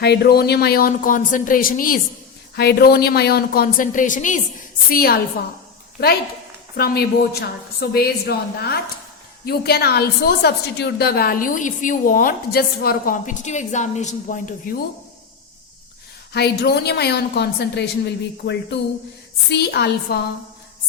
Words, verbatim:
hydronium ion concentration is hydronium ion concentration is C alpha, right, from above chart. So based on that, you can also substitute the value if you want, just for a competitive examination point of view. Hydronium ion concentration will be equal to C alpha.